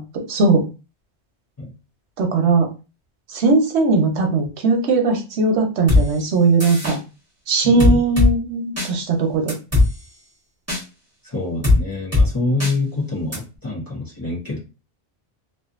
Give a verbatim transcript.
そう。だから、先生にも多分休憩が必要だったんじゃない？そういうなんか、シーンとしたところで。そうだね。まあそういうこともあったんかもしれんけど。